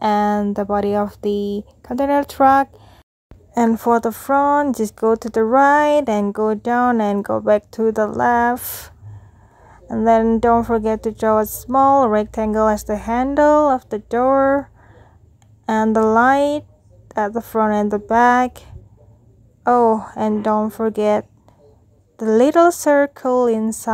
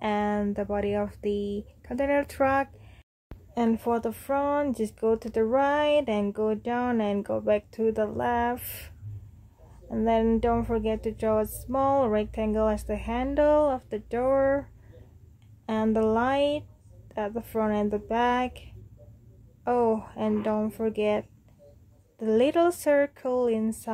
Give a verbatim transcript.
and the body of the container truck. And for the front, just go to the right and go down and go back to the left. And then don't forget to draw a small rectangle as the handle of the door and the light at the front and the back. Oh, and don't forget the little circle inside.